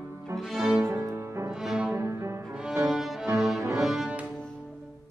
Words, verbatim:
(no speech)